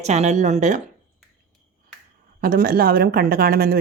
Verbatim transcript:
ചാനലിലുണ്ട്. അതും എല്ലാവരും കണ്ടു കാണുമെന്ന്